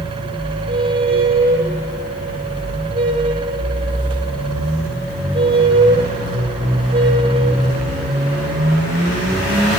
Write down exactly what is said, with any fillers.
(no speech)